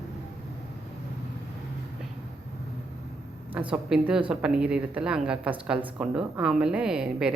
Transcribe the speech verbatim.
ಸೊಪ್ಪಿಂದು ಸ್ವಲ್ಪ ನೀರು ಇರುತ್ತಲ್ಲ ಹಂಗಾಗಿ ಫಸ್ಟ್ ಕಲಿಸ್ಕೊಂಡು ಆಮೇಲೆ ಬೇರೆ